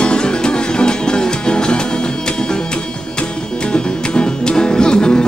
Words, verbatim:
(no speech)